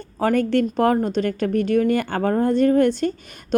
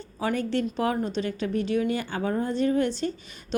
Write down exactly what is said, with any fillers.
অনেক দিন পর নতুন একটা ভিডিও নিয়ে আবারও হাজির হয়েছি। তো